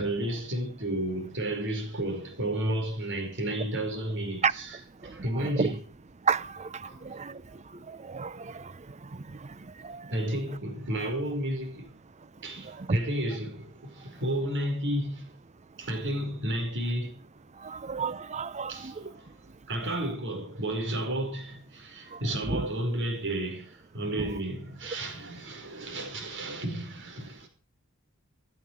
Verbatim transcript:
I listened to Travis Scott for almost ninety-nine thousand minutes. Imagine, I think my whole music, I think is oh ninety. I think ninety, I can't recall, but it's about, it's about one hundred, uh, one hundred minutes.